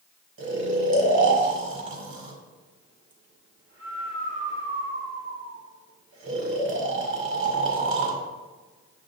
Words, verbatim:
(no speech)